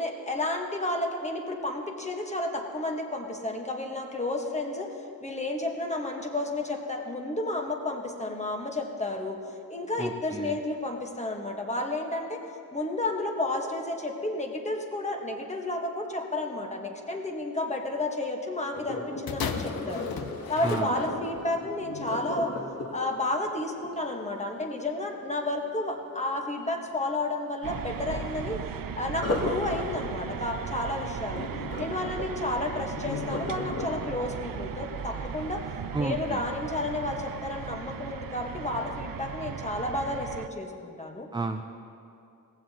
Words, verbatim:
ఎలాంటి వాళ్ళకి నేను ఇప్పుడు పంపించేది చాలా తక్కువ మందికి పంపిస్తాను. ఇంకా వీళ్ళు నా క్లోజ్ ఫ్రెండ్స్, వీళ్ళు ఏం చెప్పినా నా మంచి కోసమే చెప్తారు. ముందు మా అమ్మకి పంపిస్తాను, మా అమ్మ చెప్తారు, ఇంకా ఇద్దరు స్నేహితులకు పంపిస్తాను అనమాట. వాళ్ళు ఏంటంటే ముందు అందులో పాజిటివ్సే చెప్పి నెగిటివ్స్ కూడా నెగిటివ్స్ లాగా కూడా చెప్పారనమాట. నెక్స్ట్ టైం దీన్ని ఇంకా బెటర్గా చేయొచ్చు, మాకు ఇది అనిపించిందని చెప్తారు. కాబట్టి వాళ్ళ ఫీడ్బ్యాక్ని నేను చాలా బాగా తీసుకుంటాను అనమాట. అంటే నిజంగా నా వర్క్ ఆ ఫీడ్బ్యాక్స్ ఫాలో అవడం వల్ల బెటర్ అయిందని నాకు ప్రూవ్ అయిందనమాట. చాలా విషయాలు నేను వాళ్ళని చాలా ట్రస్ట్ చేస్తాను. వాళ్ళకి చాలా క్లోజ్ పీపుల్తో తప్పకుండా నేను రాణించాలని వాళ్ళు చెప్తారని నమ్మకం ఉంది. కాబట్టి వాళ్ళ ఫీడ్బ్యాక్ నేను చాలా బాగా రిసీవ్ చేసుకుంటాను.